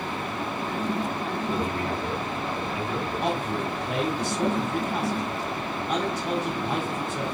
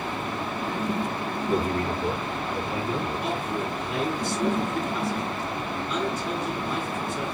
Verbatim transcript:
Looking beautiful. Oh, playing with the smoke of three classes. Unintelligent life